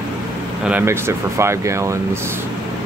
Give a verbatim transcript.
and I mixed it for five gallons